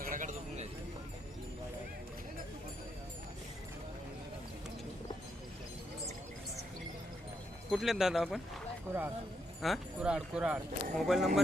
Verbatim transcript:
అక్కడక్కడ దొరుకుతుంది. कुठले दादा आपण? कुराड. हां कुराड कुराड. Mobile number